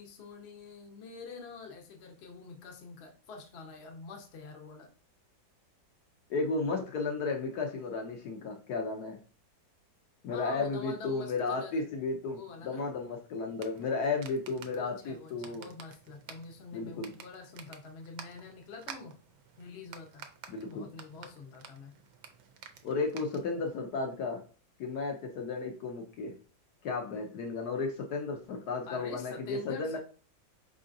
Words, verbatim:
सोनिए मेरे नाल ऐसे करके वो मिक्का सिंह का फर्स्ट गाना यार मस्त है यार वो वाला। एक वो मस्त कलंदर है मिक्का सिंह और रानी सिंह का, क्या गाना है? मेरा हाँ वो ऐब भी तू दमादम मस्त मेरा कलर आतिश भी तू, वो वाला ना। दमादम मस्त कलंदर, मेरा ऐब भी तू मेरा वो अच्छा है, आतिश वो तू। अच्छा है, बहुत मस्त लगता है मुझे सुनने में, वो बिल्कुल बड़ा सुनता था मैं जब नया नया निकला था, वो रिलीज हुआ था तो बिल्कुल। बहुत बहुत सुनता था मैं। और एक वो सत्येंद्र सरताज का कि मैं ते सजन इको मुक्के, क्या बेहतरीन गाना। और एक सत्येंद्र सरताज का वो अरे गाना है कि जे सत्येंद्र सजन